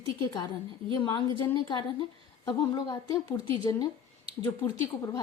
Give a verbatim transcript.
पूर्ति के कारण है, ये मांग जन्य कारण है। अब हम लोग आते हैं पूर्ति जन्य, जो पूर्ति को प्रभावित